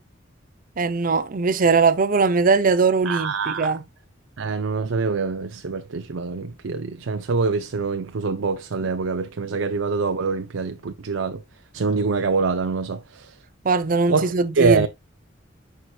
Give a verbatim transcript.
Eh no, invece era la- proprio la medaglia d'oro olimpica. Eh, non lo sapevo che avesse partecipato alle Olimpiadi. Cioè, non sapevo che avessero incluso il box all'epoca, perché mi sa che è arrivato dopo le Olimpiadi il pugilato. Se non dico una cavolata, non lo so. Guarda, non ti so dire. Ok.